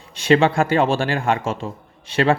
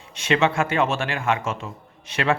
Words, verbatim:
সেবা খাতে অবদানের হার কত? সেবা